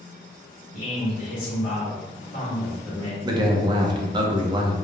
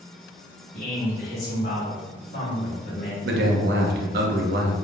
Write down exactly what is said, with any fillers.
aimed the hissing bottle at the thumb of the red. The dam laughed, ugly laugh.